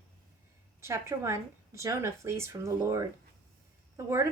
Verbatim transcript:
Chapter one. Jonah flees from the Lord. The word of